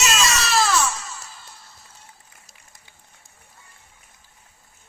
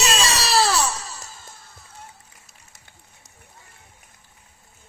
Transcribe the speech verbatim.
(no speech)